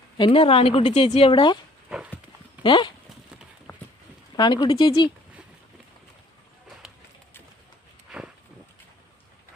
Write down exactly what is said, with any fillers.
എന്നാ റാണിക്കുട്ടി ചേച്ചി എവിടെ? ഏ റാണിക്കുട്ടി ചേച്ചി